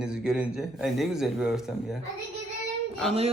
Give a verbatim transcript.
Görünce. Ay ne güzel bir ortam ya. Hadi gidelim.